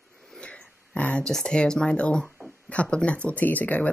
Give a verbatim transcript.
Uh, just here's my little cup of nettle tea to go with